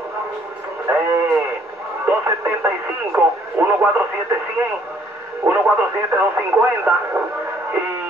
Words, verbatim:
Eh, dos setenta y cinco, uno cuarenta y siete, cien, uno cuarenta y siete, doscientos cincuenta y